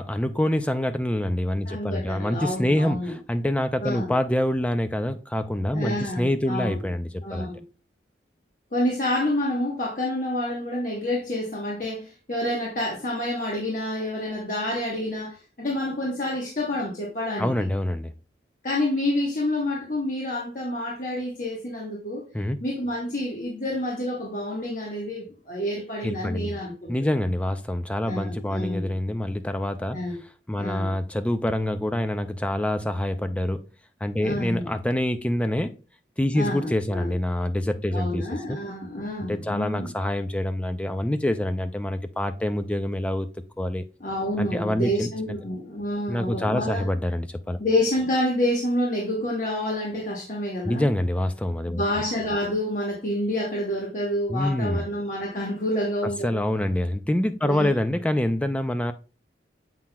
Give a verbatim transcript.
అనుకోని సంఘటనలండి ఇవన్నీ చెప్పాలంటే. ఆ సంఘటనలు. మంచి అవును. స్నేహం అవును. అంటే ఆ! నాకతను ఉపాధ్యాయుడిలానే కదా కాకుండా ఆ! మంచి స్నేహితుడిలా అవును. అయిపోయాడండి అవును. చెప్పాలంటే. కొన్నిసార్లు మనము పక్కనున్న వాళ్ళని గూడా నెగ్లెక్ట్ చేస్తాం. అంటే ఎవరైనా ట సమయం అడిగినా, ఎవరైనా దారి అడిగినా అంటే మనం కొన్నిసార్లు ఇష్టపడం చెప్పడానికి. అవునండి. అవునండి. కానీ మీ విషయంలో మటుకు మీరు అంత మాట్లాడి చేసినందుకు హ్మ్. మీకు మంచి ఇద్దరి మధ్యలో ఒక బాండింగ్ అనేది ఏర్పడిందని నేను ఏర్పడిందండి. అనుకుంటున్నా. నిజంగండి వాస్తవం. చాలా ఆ! మంచి ఆ! బాండింగ్ ఎదురైంది. మళ్ళీ తర్వాత ఆ! మన ఆ! చదువు పరంగా కూడా ఆయన నాకు చాలా సహాయపడ్డారు. అంటే ఆ! నేను అతని కిందనే ఆ! థీసిస్ కూడా ఆ! చేశానండి. నా డిసర్టేషన్ అవునా? థీసిస్. ఆ! ఆ! అంటే చాలా హ్మ్. నాకు సహాయం చేయడం లాంటివి అవన్నీ చేశారండి. అంటే మనకి పార్ట్ టైమ్ ఉద్యోగం ఎలా వెతుక్కోవాలి, అవును. అంటే అవన్నీ చిన్న దేశం చిన్నగా ఆ! నాకు అవును. చాలా మన సహాయపడ్డారండి చెప్పాలంటే. దేశం కాని దేశంలో నెగ్గుకొని రావాలంటే కష్టమే గదా! నిజంగండి. వాస్తవం అది మాత్రం. భాష రాదు, మన తిండి అక్కడ దొరకదు, హ్మ్. వాతావరణం మనకు అనుకూలంగా అస్సలు ఉండదు. అవునండి. తిండి హ్మ్. పర్వాలేదండి. కానీ ఎంతన్నా మన